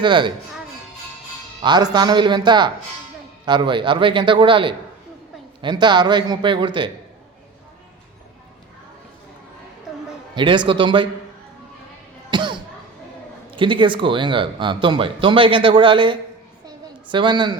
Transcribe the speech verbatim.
అది ఆరు స్థాన విలువ ఎంత? అరవై. అరవైకి ఎంత కూడాలి? ఎంత? అరవైకి ముప్పై కూడితే ఇడేసుకో తొంభై, కిందికి వేసుకో, ఏం కాదు. తొంభై. తొంభైకి ఎంత కూడాలి? సెవెన్.